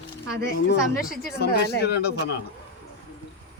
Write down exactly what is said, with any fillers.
സംരക്ഷിച്ചിടേണ്ട സാധനമാണ്.